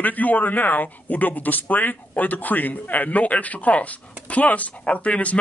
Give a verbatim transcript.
But if you order now, we'll double the spray or the cream at no extra cost. Plus, our famous